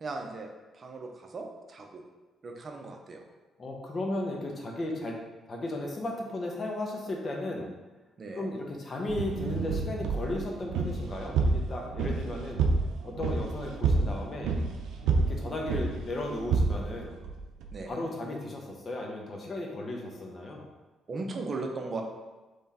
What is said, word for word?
그냥 이제 방으로 가서 자고 이렇게 하는 것 같아요. 어, 그러면 이렇게 자기 잘, 자기 전에 스마트폰을 사용하셨을 때는 네. 좀 이렇게 잠이 드는데 시간이 걸리셨던 편이신가요? 이게 딱 예를 들면은 어떤 영상을 보신 다음에 이렇게 전화기를 내려놓으시면은 네. 바로 잠이 드셨었어요? 아니면 더 시간이 걸리셨었나요? 엄청 걸렸던 것